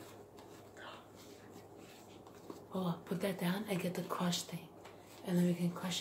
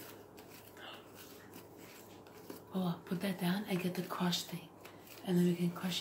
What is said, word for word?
Oh, put that down and get the crush thing. And then we can crush